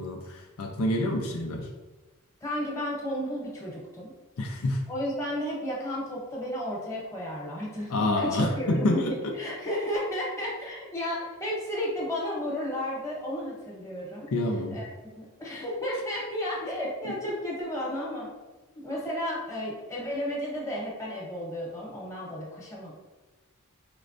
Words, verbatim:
falan. Aklına geliyor mu bir şeyler? Kanki ben tombul bir çocuktum. O yüzden de hep yakan topta beni ortaya koyarlardı. Aa. Küçüklüğümden beri. Ya hep sürekli bana vururlardı. Onu hatırlıyorum. Kıyamam. Ya, ya çok kötü bir anı ama. Mesela e, ebelemecede de hep ben ebe oluyordum. Ondan dolayı koşamam.